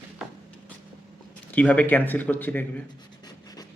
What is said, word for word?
কিভাবে ক্যান্সেল করছি দেখবে।